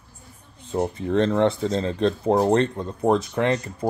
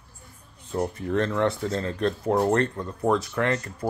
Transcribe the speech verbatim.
So if you're interested in a good four oh eight with a forged crank and four